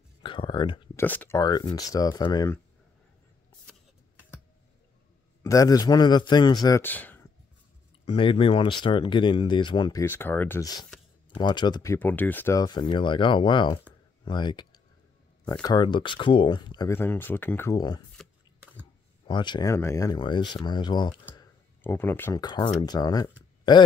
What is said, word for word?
card. Just art and stuff. I mean, that is one of the things that made me want to start getting these One Piece cards, is watch other people do stuff and you're like, oh wow, like that card looks cool. Everything's looking cool. Watch anime anyways, I might as well open up some cards on it.